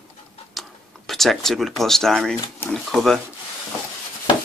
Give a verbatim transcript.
protected with polystyrene and a cover.